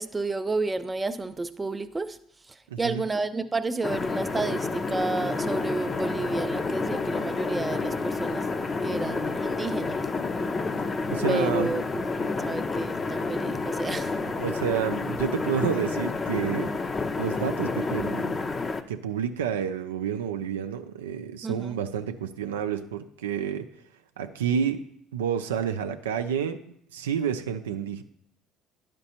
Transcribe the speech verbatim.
Estudio Gobierno y Asuntos Públicos y Ujú. alguna vez me pareció ver una estadística sobre Bolivia en la que decía que la mayoría de las personas eran indígenas, pero Sí, sabe que tan verídico sea. o sea, yo te puedo decir que los datos que, que publica el gobierno boliviano eh, son Ujú, bastante cuestionables porque aquí vos sales a la calle, sí ves gente indígena